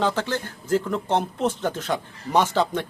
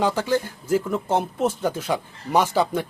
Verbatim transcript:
না থাকলে যে কোনো কম্পোস্ট জাতীয় সার মাস্ট আপনাকে